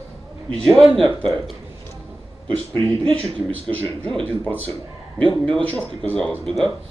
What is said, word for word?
Идеальный октаэдр, то есть пренебречь этим искажением, ну, один процент. Мел, мелочевка, казалось бы, да?